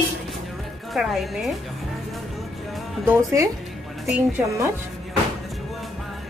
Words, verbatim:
कढ़ाई में दो से तीन चम्मच